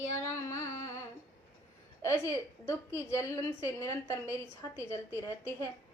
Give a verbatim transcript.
रामा। ऐसी दुख की जलन से निरंतर मेरी छाती जलती रहती है।